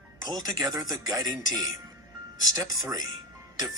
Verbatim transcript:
Pull together the guiding team. Step three.